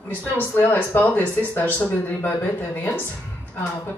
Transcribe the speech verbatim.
Vispirms lielais paldies izstāžu sabiedrībai B T viens par